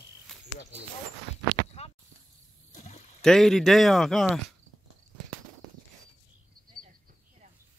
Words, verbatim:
Đây đi đây à các bạn.